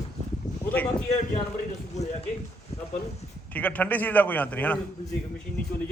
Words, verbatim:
ਉਹਦਾ ਬਾਕੀ ਇਹ ਜਾਨਵਰ ਹੀ ਦੱਸੂ ਕੋਲੇ ਆ ਕੇ ਆਪਾਂ ਨੂੰ। ਠੀਕ ਹੈ, ਠੰਡੀ ਸੀਲ ਦਾ ਕੋਈ ਅੰਤ ਨਹੀਂ ਹੈ ਨਾ। ਦੇਖ ਮਸ਼ੀਨੀ ਚੋਲੀ